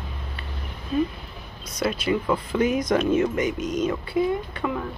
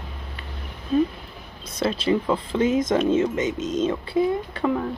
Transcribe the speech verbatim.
Hmm? Searching for fleas on you, baby. Okay, come on.